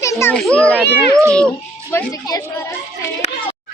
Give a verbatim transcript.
આશીર્વાદ નથી.